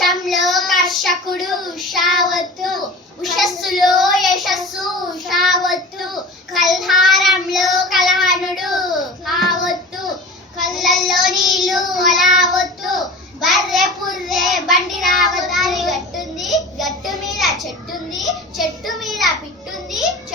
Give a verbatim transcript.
కష్టంలో కర్షకుడు ఉషావత్తు, ఉషస్సులో యశస్సు ఉషావత్తు, కల్హారంలో కలహనుడు కావత్తు, కళ్ళల్లో నీళ్లు అలావత్తు, బర్రె పుర్రె బండి రావద్దు. గట్టుంది, గట్టు మీద చెట్టుంది, చెట్టు మీద పిట్టుంది.